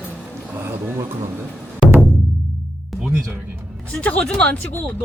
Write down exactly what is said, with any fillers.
아 너무 얼큰한데? 원이죠 여기. 진짜 거짓말 안 치고